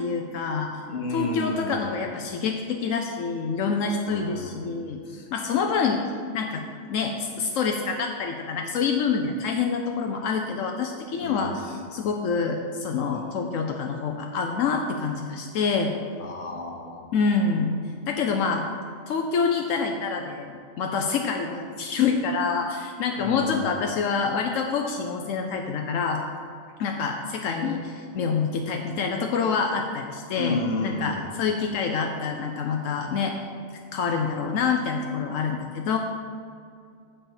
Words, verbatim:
っていうか、東京とかの方がやっぱ刺激的だし、いろんな人いるし、まあその分なんかねストレスかかったりとか、なんかそういう部分では大変なところもあるけど、私的にはすごくその東京とかの方が合うなって感じがして、うん。だけどまあ東京にいたらいたらでまた世界が広いから、なんかもうちょっと私は割と好奇心旺盛なタイプだから、なんか世界に目を向けたいみたいなところはあったりして、なんかそういう機会があったらなんかまたね変わるんだろうなみたいなところはあるんだけど。